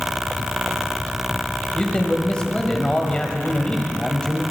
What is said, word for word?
You can put Miss Linda and all you have to do in the meeting. Haven't you?